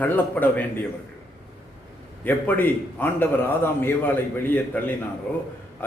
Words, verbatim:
தள்ளப்பட வேண்டியவர்கள். எப்படி ஆண்டவர் ஆதாம் ஏவாளை வெளியே தள்ளினாரோ